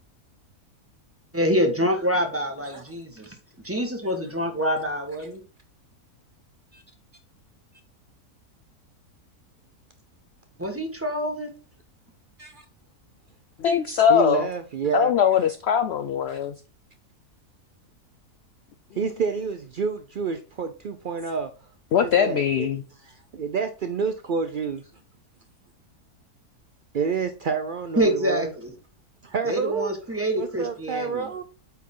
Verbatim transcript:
Yeah, he a drunk rabbi like Jesus. Jesus was a drunk rabbi, wasn't he? Was he trolling? I think so. He left, yeah. I don't know what his problem was. He said he was Jew Jewish two point oh. What that mean? That's the new school Jews. It is Tyrone. Exactly. Tyrone? They the ones created What's Christianity. Up, Tyrone?